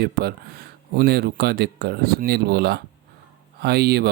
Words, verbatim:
पर उन्हें रुका देखकर सुनील बोला, आइए